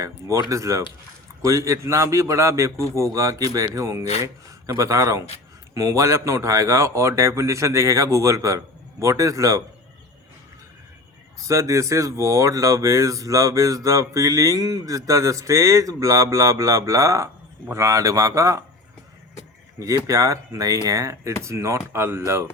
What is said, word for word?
What is love. कोई इतना भी बड़ा बेवकूफ़ होगा कि बैठे होंगे, मैं बता रहा हूँ, मोबाइल अपना उठाएगा और डेफिनेशन देखेगा गूगल पर, what is love. Sir this is what love is, love is the feeling, this the stage, ब्ला ब्ला ब्ला ब्ला, भरा दिमाग का। ये प्यार नहीं है, इट्स नॉट अ लव।